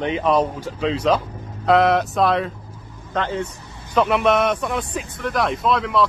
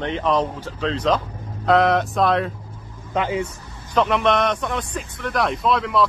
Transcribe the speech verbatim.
The old boozer. Uh, so that is stop number stop number six for the day. Five in market.